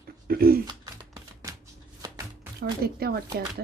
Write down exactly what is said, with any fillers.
Orada ilk de var geldi.